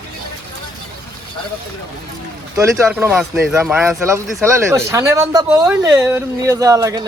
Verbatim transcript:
তলি তো আর কোনো মাছ নেই, যা মাছ ছেলা যদি ছেলালে সানে বান্ধা পাইলে নিয়ে যাওয়া লাগে।